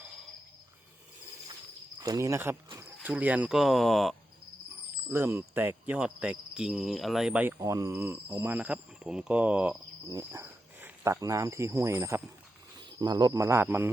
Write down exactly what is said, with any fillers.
ตอนนี้นะครับทุเรียนก็เริ่มแตกยอดแตกกิ่งอะไรใบอ่อนออกมานะครับผมก็ตักน้ำที่ห้วยนะครับมาลดมาลาดมัน